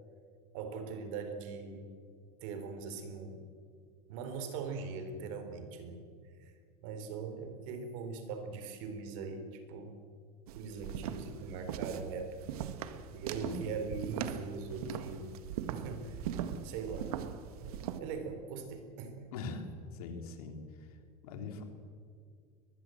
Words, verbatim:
a oportunidade de ter, vamos dizer assim, uma nostalgia, literalmente, né? Mas olha, que bom esse papo de filmes aí, tipo, filmes antigos que marcaram a época. Eu quero ir, filosofia, sei lá. É legal, gostei. Sim, sim. Mas enfim.